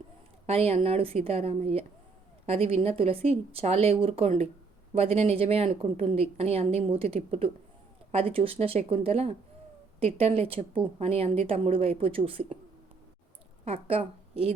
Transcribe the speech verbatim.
అని అన్నాడు సీతారామయ్య. అది విన్న తులసి, చాలే ఊరుకోండి, వదిన నిజమే అనుకుంటుంది అని అంది మూతి తిప్పుతూ. అది చూసిన శకుంతల, తిట్టంలే చెప్పు అని అంది తమ్ముడు వైపు చూసి. అక్క, ఈ